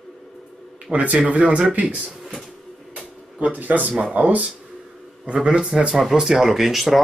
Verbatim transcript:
Und jetzt sehen wir wieder unsere Peaks. Gut, ich lasse es mal aus. Und wir benutzen jetzt mal bloß die Halogenstrahlen.